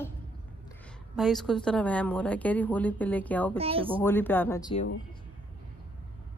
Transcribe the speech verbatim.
भाई इसको तो इतना वहम हो रहा है, कह रही होली पे लेके आओ बच्चे को, होली पे आना चाहिए वो।